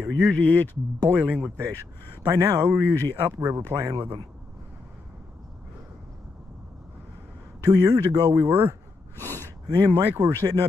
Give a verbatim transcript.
Usually it's boiling with fish. By now we're usually upriver playing with them. Two years ago we were. Me and Mike were sitting up